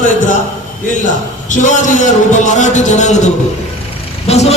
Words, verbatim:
ಇದ್ರ ಇಲ್ಲ. ಶಿವಾಜಿ ಯಾರು? ಒಬ್ಬ ಮರಾಠಿ ಜನಾಂಗದವರು. ಬಸವ